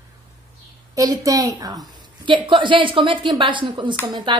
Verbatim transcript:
Ele tem... Ó, que, gente, comenta aqui embaixo no, nos comentários.